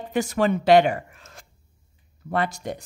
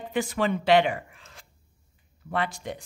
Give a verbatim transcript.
this one better. Watch this.